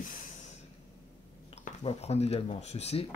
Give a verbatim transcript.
On va prendre également ceci.